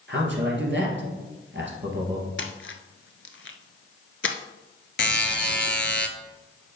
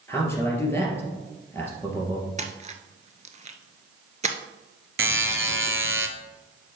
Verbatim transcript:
"How shall I do that?" asked Popopo.